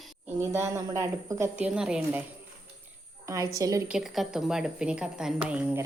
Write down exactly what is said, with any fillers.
ഇനിയിതാ നമ്മുടെ അടുപ്പ് കത്തിയോന്ന് അറിയണ്ടേ? ആഴ്ചയിൽ ഒരിക്കലൊക്കെ കത്തുമ്പോൾ അടുപ്പിന് കത്താൻ ഭയങ്കര